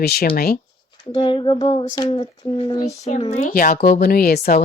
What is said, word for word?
విషయమై జరగబో సంగతుల విషయమై యాకోబును ఏశావు